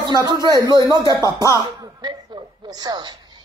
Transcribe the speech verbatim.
Una children alone, not get papa. Yourself.